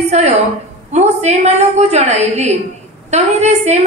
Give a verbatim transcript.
ବିଷୟ ମୁଁ ସେମାନଙ୍କୁ ଜଣାଇଲି। ତହିଁରେ ସେ